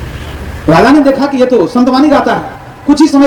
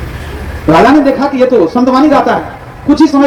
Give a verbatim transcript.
राजा ने देखा कि ये तो संतवानी गाता है, कुछ ही समय